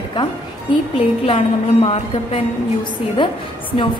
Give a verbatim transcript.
എടുക്കാം. ഈ പ്ലേറ്റിലാണ് നമ്മൾ മാർക്കർ പെൻ യൂസ് ചെയ്ത് സ്നോ